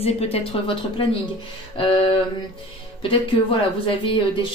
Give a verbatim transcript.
Peut-être votre planning, euh, peut-être que voilà, vous avez des